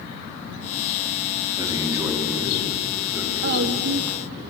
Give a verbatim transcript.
Does he enjoy this? Oh,